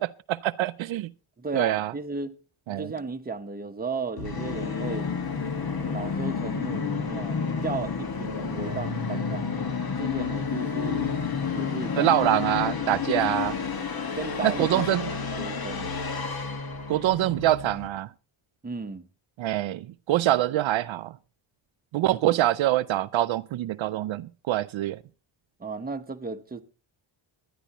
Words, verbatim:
对啊，对啊，其实就哎，像你讲的，有时候有些人会恼羞成怒，那叫一群人围到你班上，结果呢就是也是会闹嚷啊，打架啊。跟那导演国中生，纠纷。国中生比较长啊。嗯，哎，国小的就还好，不过国小就会找高中附近的高中生过来支援。啊，那这个就